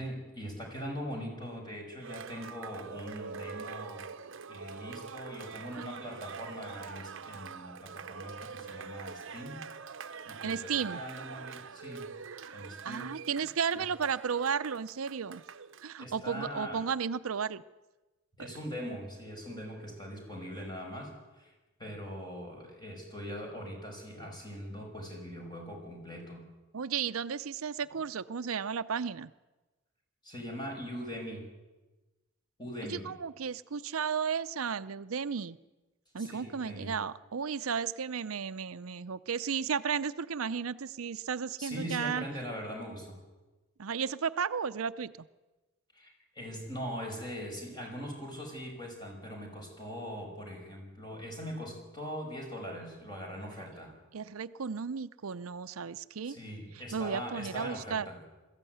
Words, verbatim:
Y está quedando bonito. De hecho, ya tengo un demo eh, listo y lo tengo en una plataforma, en, es- en la plataforma esta que se llama Steam. Y En pues Steam. está en una, sí, en Steam. Ay, tienes que dármelo para probarlo, en serio. O pongo, o pongo a mi Está, hijo a probarlo. es un demo, sí, es un demo que está disponible nada más, pero estoy ahorita sí haciendo pues el videojuego completo. Oye, ¿y dónde hiciste ese curso? ¿Cómo se llama la página? Se llama Udemy. Oye, Udemy. como que he escuchado esa, de Udemy. A mí como que Sí, me ha llegado. en... Uy, ¿sabes qué? Me, me, me, me dijo que sí, si aprendes, porque imagínate si estás haciendo Sí, sí ya. aprende, la verdad me gustó. Ajá, ¿y eso fue pago o es gratuito? Es, no, es de, sí, algunos cursos sí cuestan, pero me costó, por ejemplo, este me costó diez dólares, lo agarré en oferta. Es re económico, ¿no? ¿Sabes qué? Sí, Me voy a estaba, poner a estaba en buscar. oferta.